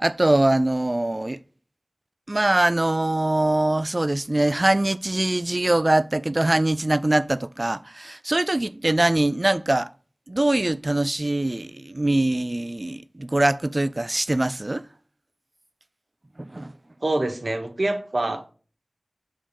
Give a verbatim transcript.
あと、あの、まあ、あの、そうですね、半日事業があったけど、半日なくなったとか、そういう時って何、なんか、どういう楽しみ、娯楽というかしてます？そうですね。僕やっぱ、